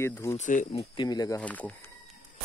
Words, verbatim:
ये धूल से मुक्ति मिलेगा हमको।